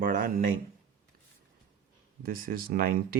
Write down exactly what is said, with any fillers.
बड़ा नहीं. This is ninety.